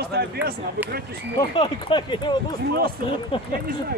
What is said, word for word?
Просто обязан обыграть условия. Как я его достал? Я не знаю.